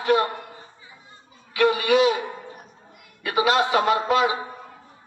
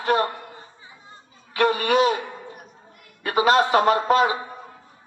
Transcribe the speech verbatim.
के लिए इतना समर्पण